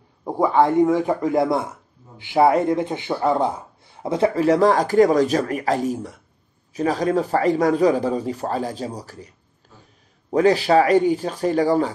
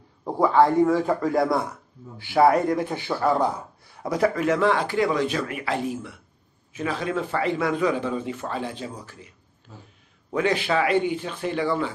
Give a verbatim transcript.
وكو عالم بيت علماء شاعر بيت الشعراء بيت علماء أكري بلا جمع عليمة شنو آخر من فعيل ما نزوله بنوزني فعلا جمع أكري ولا شاعر يتقصي لقلنا